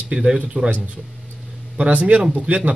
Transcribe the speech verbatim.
передает эту разницу. По размерам буклет на